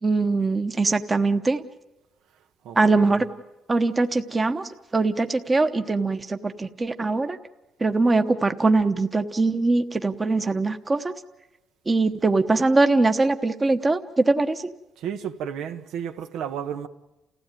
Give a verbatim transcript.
Mm, exactamente. A Ok. lo mejor ahorita chequeamos, ahorita chequeo y te muestro, porque es que ahora creo que me voy a ocupar con alguito aquí, que tengo que organizar unas cosas y te voy pasando el enlace de la película y todo. ¿Qué te parece? Sí, súper bien. Sí, yo creo que la voy a ver